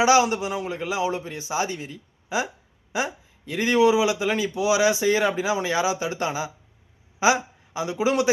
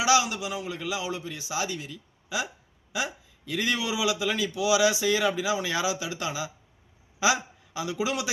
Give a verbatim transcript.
வந்து பார்த்தீங்கன்னா உங்களுக்கு எல்லாம் அவ்வளோ பெரிய சாதி வெறி. இறுதி ஊர்வலத்தில் நீ போகிற செய்கிற அப்படின்னா உன்னை யாராவது தடுத்தானா? அந்த குடும்பத்தை